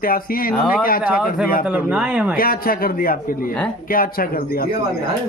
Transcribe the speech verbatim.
त्यासी है इन्होंने क्या अच्छा कर दिया मतलब ना है क्या अच्छा कर दिया आपके लिए क्या अच्छा कर दिया